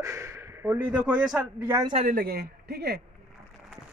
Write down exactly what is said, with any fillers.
ओली देखो ये डिजाइन सारे लगे हैं, ठीक है।